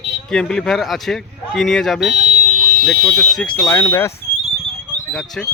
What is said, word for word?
কি অ্যাম্পলিফায়ার আছে, কি নিয়ে যাবে দেখতে পাচ্ছ। সিক্স লায়ন ব্যাস যাচ্ছে।